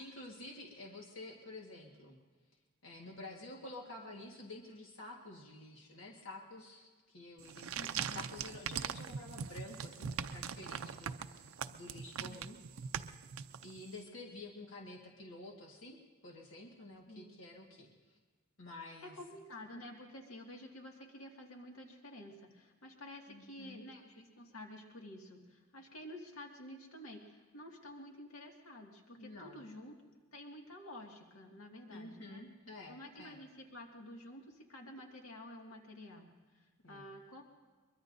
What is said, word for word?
Inclusive, é você, por exemplo, é, no Brasil eu colocava isso dentro de sacos de lixo, né? Sacos que eu sacos geralmente eu comprava branco, assim, pra ficar diferente do, do lixo comum. E ainda escrevia com caneta piloto, assim, por exemplo, né? O que, que era o que. Mas... É complicado, né? Porque assim, eu vejo que você queria fazer muita diferença, mas parece que, uhum. né, os responsáveis por isso, acho que aí nos Estados Unidos também, não estão muito interessados, porque tudo Não. junto tem muita lógica, na verdade, né? Uhum. Como é É, que vai é. reciclar tudo junto se cada material é um material? Ah, Como